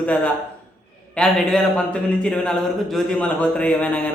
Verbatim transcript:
కదా. రెండు వేల పంతొమ్మిది నుంచి ఇరవై నాలుగు వరకు జ్యోతి మల్హోత్రా ఏమైనా